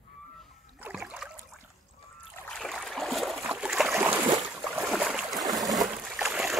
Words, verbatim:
(no speech)